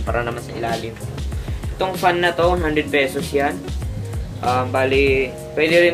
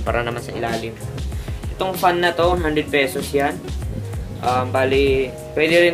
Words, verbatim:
para naman sa ilalim. Itong fan na to, one hundred pesos yan. Um, bali, pwede rin